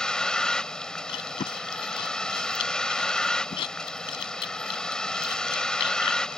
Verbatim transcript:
(no speech)